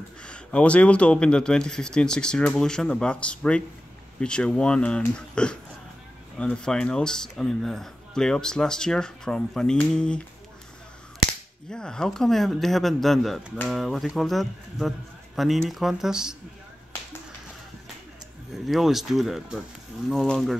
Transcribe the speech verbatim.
I was able to open the twenty fifteen sixteen Revolution, a box break, which I won on on the finals, I mean the playoffs last year from Panini. Yeah, how come I have, they haven't done that? Uh, what do you call that? That Panini contest? They always do that, but no longer